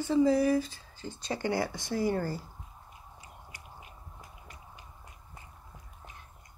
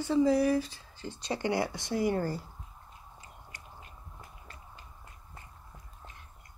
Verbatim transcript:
She's moved. She's checking out the scenery.